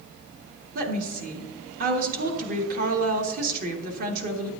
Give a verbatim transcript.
Let me see. I was told to read Carlyle's History of the French Revolution.